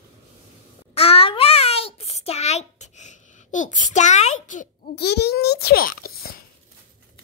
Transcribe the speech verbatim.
All right, start. It start getting the trash.